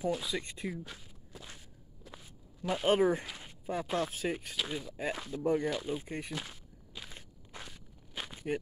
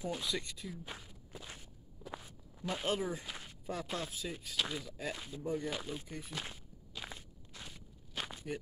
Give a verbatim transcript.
point six two. My other five five six is at the bug out location.